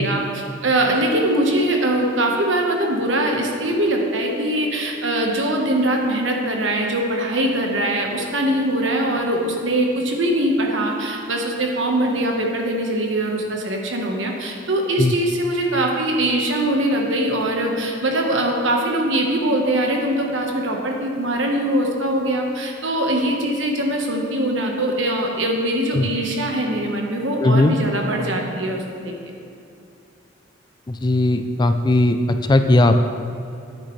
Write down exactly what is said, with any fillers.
अ, लेकिन मुझे अ, काफ़ी बार मतलब बुरा इसलिए भी लगता है कि अ, जो दिन-रात मेहनत कर रहा है, जो पढ़ाई कर रहा है, उसका नहीं हो रहा है और उसने कुछ भी नहीं पढ़ा, बस उसने फॉर्म भर दिया, पेपर देने चली गई और उसका सिलेक्शन हो गया। तो इस जी। चीज़ से मुझे काफ़ी ईर्ष्या होने लग गई और मतलब अ, काफ़ी लोग ये भी बोलते हैं, "अरे! तुम तो क्लास में टॉपर थी, तुम्हारा नहीं हुआ, उसका हो गया।" तो ये चीज़ें जब मैं सुनती हूँ ना, तो अ अ, मेरी जो ईर्ष्या है मेरे मन में, वो हुँ, और भी हुँ। ज़्यादा बढ़ जाती है उसको देख के। जी, काफ़ी अच्छा किया आप